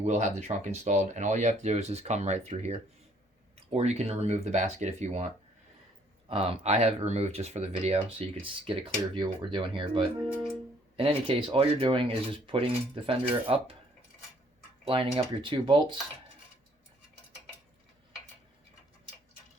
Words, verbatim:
will have the trunk installed, and all you have to do is just come right through here. Or you can remove the basket if you want. Um, I have it removed just for the video, so you could get a clear view of what we're doing here. But in any case, all you're doing is just putting the fender up, lining up your two bolts,